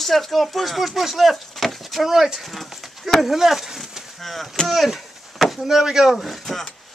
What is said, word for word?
Steps going. Push, push, push. Left and right. Good. And left. Good. And there we go.